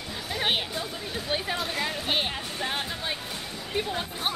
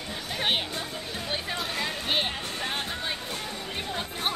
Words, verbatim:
Yeah. He just lays down on the ground and just like, passes out. And I'm like, people want